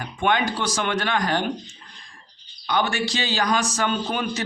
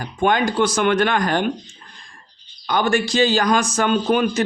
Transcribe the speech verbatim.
Point को समझना है। अब देखिए यहाँ समकोण